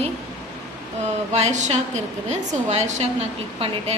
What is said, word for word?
Wire shock இருக்குது. So wire shock நான் click பண்ணிட்டேன்